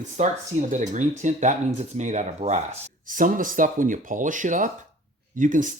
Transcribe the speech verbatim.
Start seeing a bit of green tint, that means it's made out of brass. Some of the stuff, when you polish it up, you can